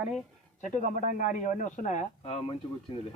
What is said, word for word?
కానీ చెట్టు గమ్మటం కానీ ఇవన్నీ వస్తున్నాయా? మంచిగా వచ్చింది.